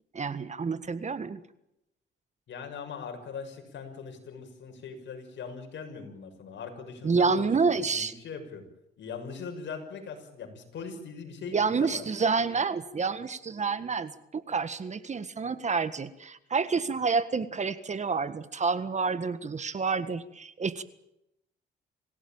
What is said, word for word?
Yani anlatabiliyor muyum? Yani ama arkadaşlık sen tanıştırmışsın şey falan hiç yanlış gelmiyor mu bunlar sana? Arkadaşın sen tanıştırmışsın gibi bir Yanlış. şey yapıyor. E, yanlışı da düzeltmek aslında. Ya biz polis değiliz bir şey değiliz Yanlış ama düzelmez. Yanlış düzelmez. Bu karşındaki insanın tercihi. Herkesin hayatta bir karakteri vardır, tavrı vardır, duruşu vardır, etik